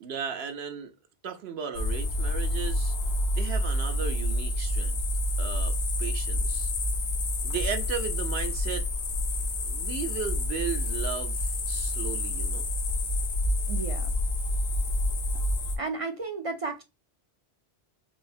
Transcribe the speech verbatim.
Yeah, and then talking about arranged marriages, they have another unique strength, uh, patience. They enter with the mindset, we will build love slowly, you know. Yeah. And I think that's